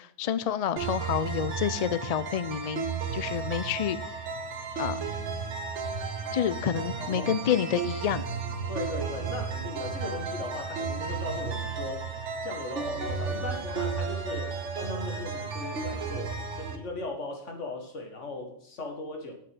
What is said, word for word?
生抽、老抽、蚝油这些的调配，你没就是没去啊、呃，就是可能没跟店里的一样。对对对，那肯定的。这个东西的话，它肯定会告诉我们说酱油要放多少。一般情况下，它就是按照那个说明书来做，就是一个料包掺多少水，然后烧多久，